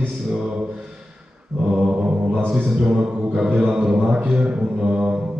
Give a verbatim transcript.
Lass wissen, Gabriel Andromache und